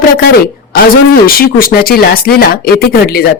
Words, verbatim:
प्रकारे अजूनही श्रीकृष्णाची लासलीला येथे घडली जाते.